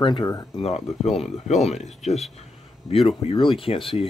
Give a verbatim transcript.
printer, not the filament. The filament is just beautiful. You really can't see